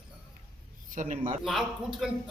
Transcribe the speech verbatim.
sir ನಿಮ್ಮ ನಾವು ಕೂತ್ಕೊಂಡು